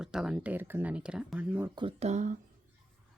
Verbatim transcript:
குர்த்தா வந்துட்டே இருக்குன்னு நினைக்கிறேன். One more kurta.